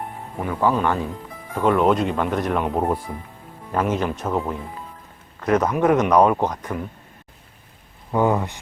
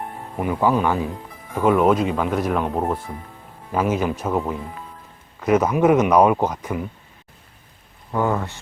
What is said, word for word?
오늘 꽝은 아님. 저걸로 어죽이 만들어질랑가 모르겠음. 양이 좀 적어 보임. 그래도 한 그릇은 나올 것 같음. 아,